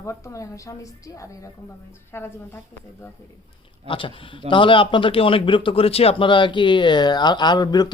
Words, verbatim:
বর্তমানে এখন স্বামী স্ত্রী আর এরকম ভাবে সারা জীবন থাকতে চাই, দোয়া করি। আচ্ছা, তাহলে আপনাদেরকে অনেক বিরক্ত করেছি, আপনারা কি আর বিরক্ত